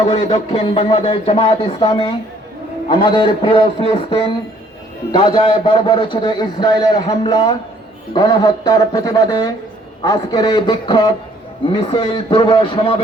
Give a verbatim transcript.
দক্ষিণ বাংলাদেশ জামাত ইসলামী আমাদের প্রিয় ফিলিস্তিন গাজায় বর্বরোচিত ইসরায়েলের হামলা গণহত্যার প্রতিবাদে আজকের এই বিক্ষোভ মিছিল পূর্ব সমাবেশ